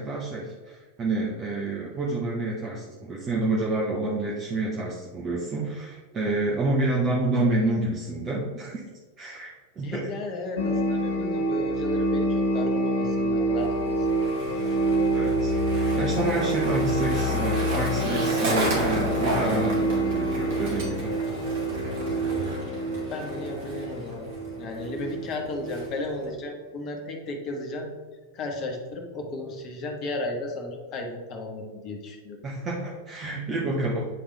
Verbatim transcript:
kadar şey, hani e, hocalarını yetersiz buluyorsun ya da hocalarla olan iletişimi yetersiz buluyorsun. E, ama bir yandan bundan memnun gibisin de. Yani evet aslında memnunum ve hocaların beni çok darlamamasından da. Evet. Ya işte her şeyin artısı eksisi var. Artısı eksisi var. Ben bunu yapıyorum. Yani elime bir kağıt alacağım, kalem alacağım. Bunları tek tek yazacağım. Karşılaştırıp okulumu seçeceğim. Diğer ayda sanırım kaydımı tamamladım diye düşünüyorum. İyi bakalım.